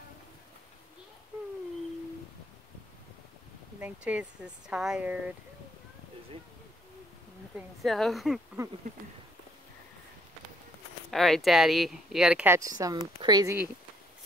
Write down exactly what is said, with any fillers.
I think Chase is tired. Is he? I think so. Alright, Daddy, you gotta catch some crazy